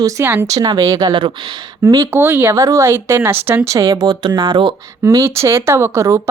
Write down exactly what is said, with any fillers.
చూసి అంచనా వేయగలరు. మీకు ఎవరు అయితే నష్టం చేయబోతున్నారో, మీ చేత ఒక రూపాయి